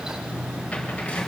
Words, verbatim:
(no speech)